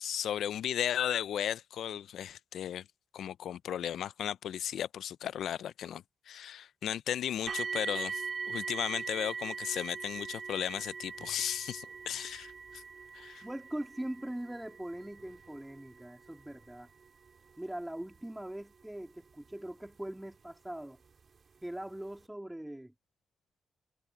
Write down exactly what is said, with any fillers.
sobre un video de Westcol, este, como con problemas con la policía por su carro, la verdad que no. No entendí mucho, pero últimamente veo como que se meten muchos problemas de ese tipo. Westcol siempre vive de polémica en polémica, eso es verdad. Mira, la última vez que, que escuché, creo que fue el mes pasado, que él habló sobre